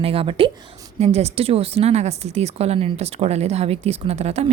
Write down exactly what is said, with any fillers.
ఉన్నాయి కాబట్టి నేను జస్ట్ చూస్తున్నా, నాకు అసలు తీసుకోవాలని ఇంట్రెస్ట్ కూడా లేదు. హవికి తీసుకున్న తర్వాత